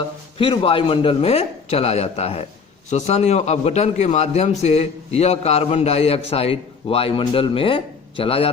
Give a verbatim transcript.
फिर वायुमंडल में चला जाता है। श्वसन एवं अपघटन के माध्यम से यह कार्बन डाइऑक्साइड वायुमंडल में चला जाता है।